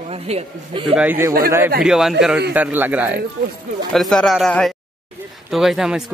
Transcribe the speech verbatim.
तो गाइस ये बोल रहा है वीडियो बंद करो, डर लग रहा है। अरे सर आ रहा है। तो गाइस हम इसको